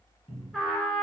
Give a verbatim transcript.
(no speech)